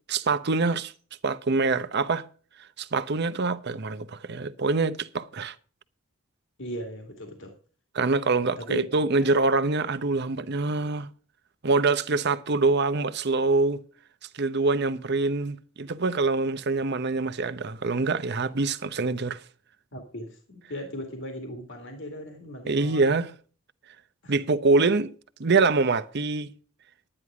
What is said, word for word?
Sepatunya harus sepatu mer apa? Sepatunya tuh apa ya kemarin gue pakai ya? Pokoknya cepet dah. Iya ya, betul betul. Karena kalau nggak pakai Tapi itu ngejar orangnya, aduh lambatnya. Modal skill satu doang buat slow, skill dua nyamperin. Itu pun kalau misalnya mananya masih ada. Kalau nggak ya habis, nggak bisa ngejar. habis. Ya tiba-tiba jadi umpan aja udah udah dimatiin sama orang. Iya, dipukulin dia lah mau mati.